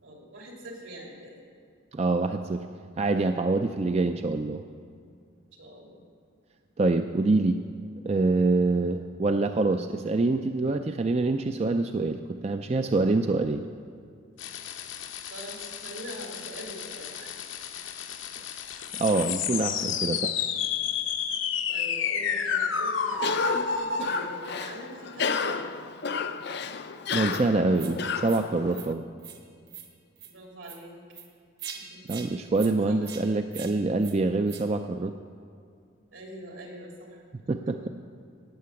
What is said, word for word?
واحد صفر يعني كده. اه واحد صفر عادي، هتعوضي في اللي جاي ان شاء الله. ان شاء الله. طيب قولي لي أه ولا خلاص اسألي انت دلوقتي، خلينا نمشي سؤال سؤال، كنت همشيها سؤالين سؤالين. اه يكون احسن كده صح. ده سهلة أوي، سبع قارات طبعا. برافو عليك. اه مش فؤاد المهندس قال لك قال قلبي يا غاوي سبع قارات؟ ايوه ايوه صح.